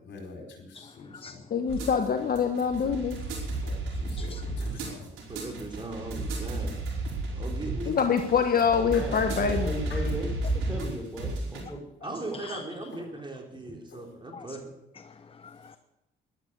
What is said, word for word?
Red light too soon. They need to start drinking all that now, doing it. It's gonna be forty year old with his first baby. I don't even think I've been, I'm big to have kids, so I'm good.